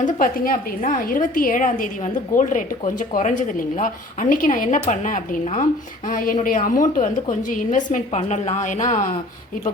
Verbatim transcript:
வந்து பார்த்திங்க அப்படின்னா இருபத்தி ஏழாம் தேதி வந்து கோல்டு ரேட்டு கொஞ்சம் குறைஞ்சது இல்லைங்களா. அன்றைக்கி நான் என்ன பண்ணேன் அப்படின்னா என்னுடைய அமௌண்ட் வந்து கொஞ்சம் இன்வெஸ்ட்மெண்ட் பண்ணலாம். ஏன்னா இப்போ